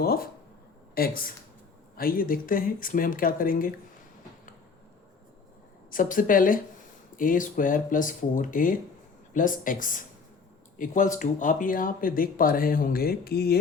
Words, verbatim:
Of x. आइए देखते हैं इसमें हम क्या करेंगे। सबसे पहले ए square plus four A plus x equals to, आप ये यहाँ पे देख पा रहे होंगे कि ये